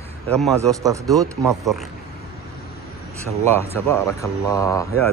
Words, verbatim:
غمازه وسط الخدود ما تضر. ما شاء الله تبارك الله. يا